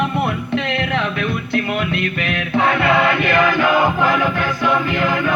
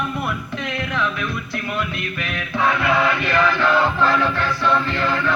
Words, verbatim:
Montera, Beauty Money Ver.